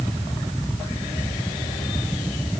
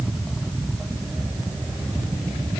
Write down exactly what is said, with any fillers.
(no speech)